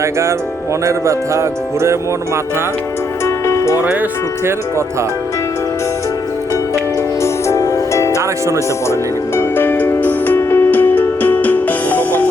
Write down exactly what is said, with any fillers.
জায়গার মনের ব্যথা, ঘুরে মন মাথা, পরে সুখের কথা। কারেকশন হয়েছে পরে লিরিক।